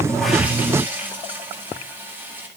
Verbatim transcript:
(no speech)